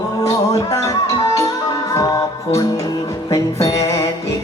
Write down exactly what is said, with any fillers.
ขอบคุณเป็นแฟน